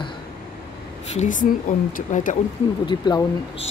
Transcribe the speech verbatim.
Fliesen und weiter unten, wo die blauen